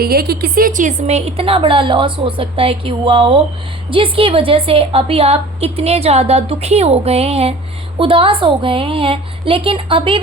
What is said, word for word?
ये कि किसी चीज़ में इतना बड़ा लॉस हो सकता है कि हुआ हो, जिसकी वजह से अभी आप इतने ज़्यादा दुखी हो गए हैं, उदास हो गए हैं, लेकिन अभी